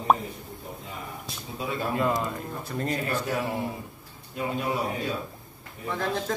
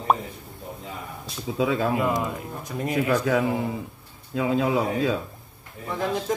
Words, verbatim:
Eksekutornya. Eksekutornya kamu. Ya, jenenge bagian nyolong-nyolong, iya. Makanya nyetir